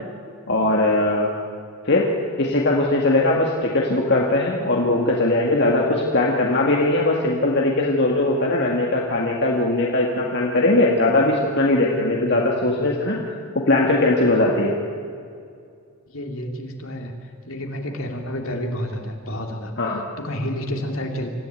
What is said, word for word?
और अ, फिर किसी का कुछ नहीं चलेगा, बस टिकट्स बुक करते हैं और घूम के चले आएंगे। ज़्यादा कुछ प्लान करना भी नहीं है, बस सिंपल तरीके से जो जो होता है ना, रहने का, खाने का, घूमने का, इतना प्लान करेंगे। ज़्यादा भी सोचना नहीं देखना, नहीं तो ज़्यादा सोचने से ना वो प्लान फिर कैंसिल हो जाती है। ये ये चीज़ तो है, लेकिन मैं क्या कह रहा हूँ ना, अभी गर्मी बहुत ज़्यादा है, बहुत ज़्यादा। हाँ। तो कहीं हिल स्टेशन साइड चल